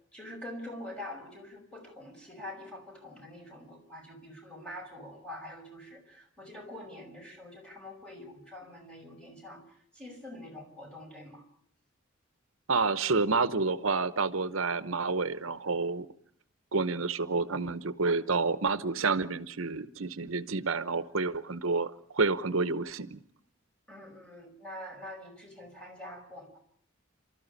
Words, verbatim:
就是跟中国大陆就是不同，其他地方不同的那种文化，就比如说有妈祖文化，还有就是我记得过年的时候，就他们会有专门的有点像祭祀的那种活动，对吗？啊，是妈祖的话，大多在马尾，然后过年的时候，他们就会到妈祖像那边去进行一些祭拜，然后会有很多会有很多游行。嗯嗯，那那你之前参加过吗？